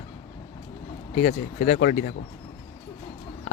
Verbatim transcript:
ঠিক আছে, feather quality দেখো।